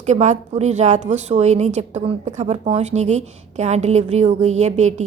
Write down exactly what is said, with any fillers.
उसके बाद पूरी रात वो सोए नहीं जब तक उन पे खबर पहुंच नहीं गई कि हाँ डिलीवरी हो गई है बेटी